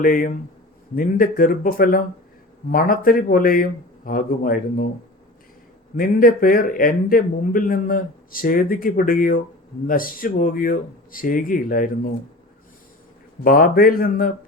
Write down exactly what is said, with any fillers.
പോലെയും നിന്റെ ഗർഭഫലം മണത്തരി പോലെയും ആകുമായിരുന്നു. നിന്റെ പേർ എൻ്റെ മുമ്പിൽ നിന്ന് ഛേദിക്കപ്പെടുകയോ നശിച്ചു പോവുകയോ ചെയ്യുകയില്ലായിരുന്നു. ബാബേലിൽ നിന്ന്